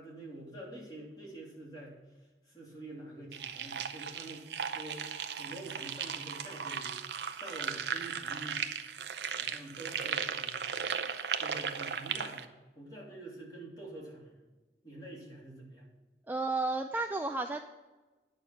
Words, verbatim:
的这个我不知道那些那些是在是属于哪个集团，就是他们说很多网上的这个在在我这一层好像都是就是很强大，我不知道那个是跟斗兽场连在一起还是怎么样。呃，大概我好像